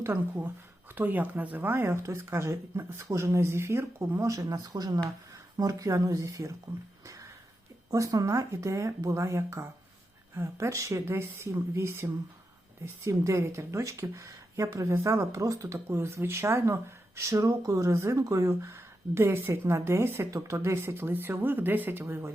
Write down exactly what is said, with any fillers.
Плутанку хто як називає, хтось каже, схоже на зефірку, може на схоже на морквяну зефірку. Основна ідея була яка? Перші десь сім-вісім, сім-дев'ять рядочків я пров'язала просто такою звичайно широкою резинкою десять на десять, тобто десять лицьових, десять виворів.